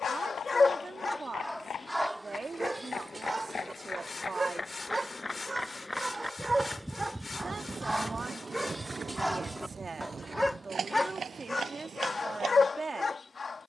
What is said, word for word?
are called in the class, they would not listen to advice. Then someone said, the little fishes are in bed.